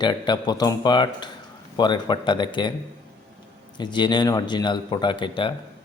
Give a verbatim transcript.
ট্যাগটা প্রথম পার্ট, পরের পার্টটা দেখেন জেনুইন অরিজিনাল প্রোডাক্ট এটা।